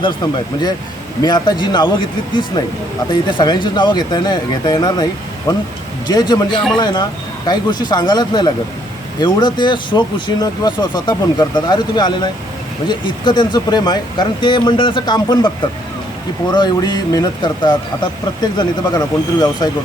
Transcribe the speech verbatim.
आधारस्तंभ आहेत. म्हणजे मी आता जी नावं घेतली तीच नाही, आता इथे सगळ्यांचीच नावं घेता येणार घेता येणार नाही, पण जे जे म्हणजे आम्हाला आहे ना काही गोष्टी सांगायलाच नाही लागत, एवढं ते स्वखुशीनं किंवा स्व स्वतः फोन करतात, अरे तुम्ही आले नाही, म्हणजे इतकं त्यांचं प्रेम आहे. कारण ते मंडळाचं काम पण बघतात की पोरं एवढी मेहनत करतात. आता प्रत्येकजण इथं बघा ना, कोणतरी व्यवसाय करतो,